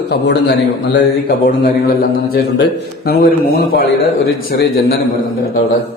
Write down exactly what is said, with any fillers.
കബോർഡും കാര്യങ്ങളും നല്ല രീതിയിൽ കബോർഡും കാര്യങ്ങളെല്ലാം തന്നെ ചെയ്തിട്ടുണ്ട്. നമുക്കൊരു മൂന്ന് പാളിയുടെ ഒരു ചെറിയ ജനലും വരുന്നുണ്ട് കേട്ടോ അവിടെ.